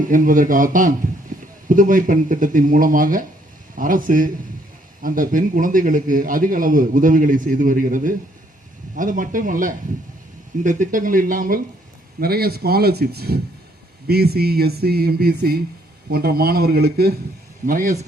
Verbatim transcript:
என்பதற்காகத்தான் புதுமை பெண் திட்டத்தின் மூலமாக அரசு அந்த பெண் குழந்தைகளுக்கு அதிக அளவு உதவிகளை செய்து வருகிறது. அது மட்டுமல்ல, இந்த திட்டங்கள் இல்லாமல் நிறைய ஸ்காலர்ஷிப்ஸ் பிசி, எஸ்சி, எம்பிசி போன்ற மாணவர்களுக்கு நிறைய